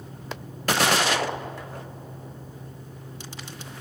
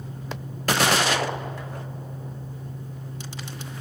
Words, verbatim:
(no speech)